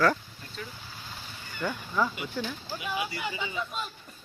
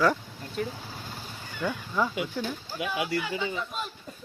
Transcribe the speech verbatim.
వచ్చినా